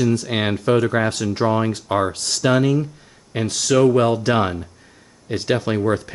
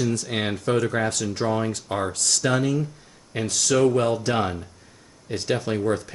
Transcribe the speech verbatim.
and photographs and drawings are stunning and so well done. It's definitely worth picking.